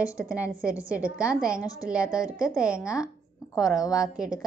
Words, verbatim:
ഇഷ്ടത്തിനനുസരിച്ച് എടുക്കാം. തേങ്ങ ഇഷ്ടമില്ലാത്തവർക്ക് തേങ്ങ കുറവാക്കി എടുക്കാം.